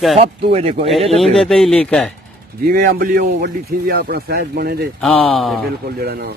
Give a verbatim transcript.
सब तू ये देखो इंदे ते ही लिखा है जिवें अंबलियो वड्डी थी अपना शहद बने दे। हाँ बिल्कुल जड़ा ना